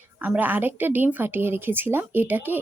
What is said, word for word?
আমরা আরেকটা ডিম ফাটিয়ে রেখেছিলাম এটাকে